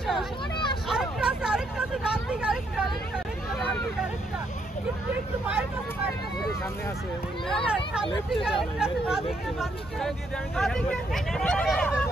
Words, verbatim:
আরেকটা আছে আরেকটা আছে ডান দিকে আরেকটা আরেকটা ডান দিকে আরেকটা একটু একটু বাইরে কাছে বাইরে কাছে সামনে আছে হ্যাঁ সামনে দিকে আরেকটা আছে বাঁ দিকে বাঁ দিকে